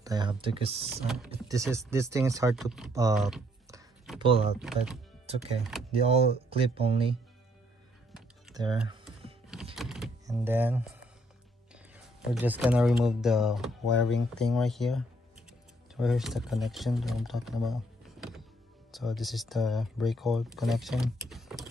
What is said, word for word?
I have to, because uh, this is this thing is hard to uh, pull out, but it's okay. They all clip only there. And then we're just gonna remove the wiring thing right here. Where's the connection that I'm talking about? So this is the brake cord connection.